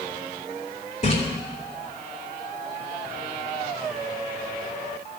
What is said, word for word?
(no speech)